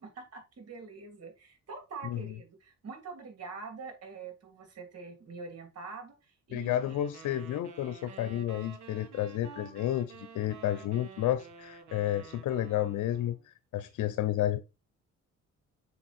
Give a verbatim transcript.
Que beleza. Então tá, hum. querido. Muito obrigada é, por você ter me orientado. Obrigado você, viu, pelo seu carinho aí de querer trazer presente, de querer estar junto. Nossa, é super legal mesmo. Acho que essa amizade